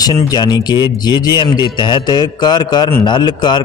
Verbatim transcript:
यानी कि जे जे एम के तहत घर घर नल घर